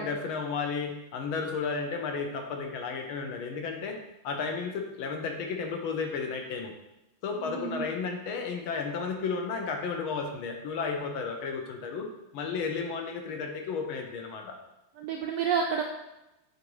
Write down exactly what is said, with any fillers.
దర్శనం అవ్వాలి, అందరూ చూడాలంటే మరి తప్పదు, ఇంకా లాగేటమే ఉండాలి. ఎందుకంటే ఆ టైమింగ్స్ లెవెన్ థర్టీకి టెంపుల్ క్లోజ్ అయిపోయింది నైట్ టైం. సో పదకొండున్నర అయిందంటే ఇంకా ఎంతమంది క్యూలో ఉన్నా ఇంకా అక్కడే ఉండిపోవాల్సిందే, క్యూలో అయిపోతారు, అక్కడే కూర్చుంటారు. మళ్ళీ ఎర్లీ మార్నింగ్ త్రీ థర్టీకి ఓపెన్ అవుతుంది అనమాట. అంటే ఇప్పుడు మీరు అక్కడ